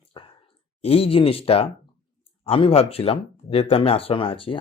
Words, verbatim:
এই জিনিসটা আমি ভাবছিলাম, যেহেতু আমি আশ্রমে আছি